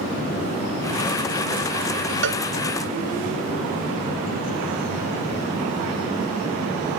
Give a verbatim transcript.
(no speech)